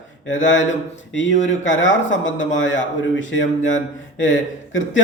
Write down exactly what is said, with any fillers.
ഏതായാലും ഈ ഒരു കരാർ സംബന്ധമായ ഒരു വിഷയം ഞാൻ കൃത്യം